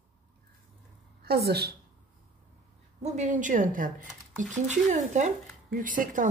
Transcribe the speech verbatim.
Hazır. Bu birinci yöntem. İkinci yöntem yüksek tansiyon.